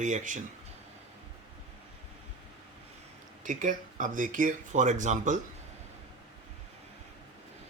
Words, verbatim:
Reaction. ठीक है, अब देखिए फॉर एग्जांपल